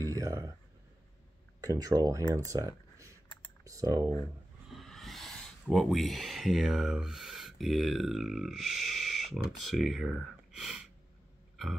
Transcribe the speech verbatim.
the uh, control handset. So what we have is, let's see here. Uh,